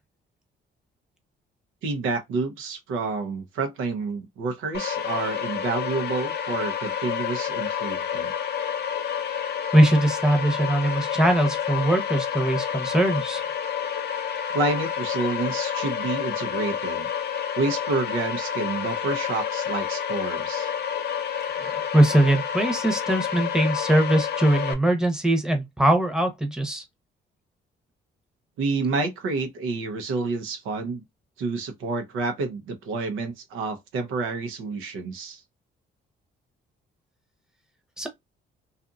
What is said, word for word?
Feedback loops from frontline workers are invaluable for continuous improvement. We should establish anonymous channels for workers to raise concerns. Climate resilience should be integrated. Waste programs can buffer shocks like storms. Resilient waste systems maintain service during emergencies and power outages. We might create a resilience fund to support rapid deployment of temporary solutions. So